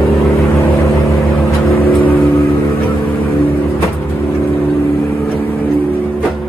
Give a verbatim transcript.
(no speech)